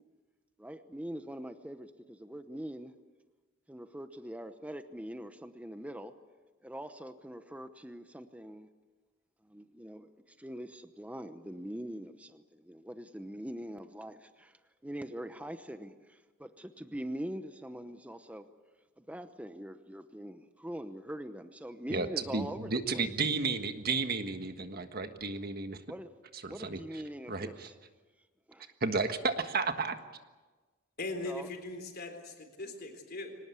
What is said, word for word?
right? Mean is one of my favorites because the word mean can refer to the arithmetic mean or something in the middle. It also can refer to something, um, you know, extremely sublime, the meaning of something. You know, what is the meaning of life? Meaning is a very high thing, but to, to be mean to someone is also a bad thing. You're you're being cruel and you're hurting them. So meaning yeah, is be, all over the to place. To be demeaning, demeaning even, like, right, demeaning. What is, sort of what funny, is demeaning of right? This? And like, and then so, if you're doing stat statistics too.